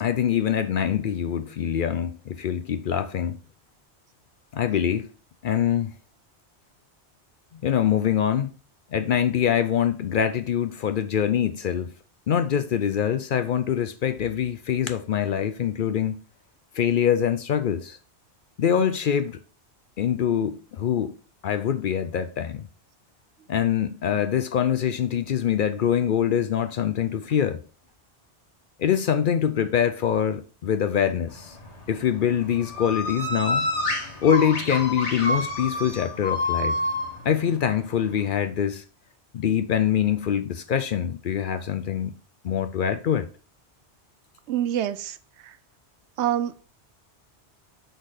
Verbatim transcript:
I think even at ninety, you would feel young if you'll keep laughing. I believe. And, you know, moving on, at ninety, I want gratitude for the journey itself, not just the results. I want to respect every phase of my life, including failures and struggles. They all shaped into who I would be at that time. And uh, this conversation teaches me that growing old is not something to fear. It is something to prepare for with awareness. If we build these qualities now, old age can be the most peaceful chapter of life. I feel thankful we had this deep and meaningful discussion. Do you have something more to add to it? Yes. Um,